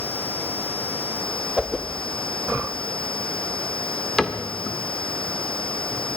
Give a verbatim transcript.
(no speech)